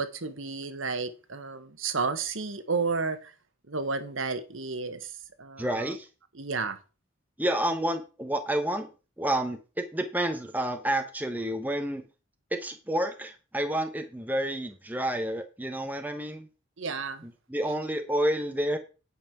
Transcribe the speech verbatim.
to be like um, saucy or the one that is uh, Dry? yeah. Yeah, um, want what I want. Um, it depends. Uh, actually, when it's pork, I want it very dry. You know what I mean? Yeah. The only oil there.